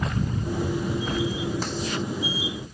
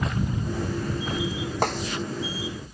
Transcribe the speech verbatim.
(no speech)